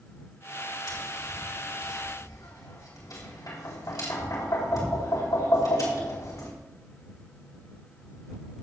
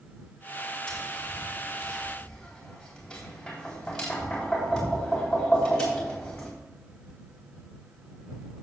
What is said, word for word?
(no speech)